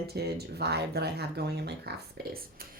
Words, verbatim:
vintage vibe that I have going in my craft space.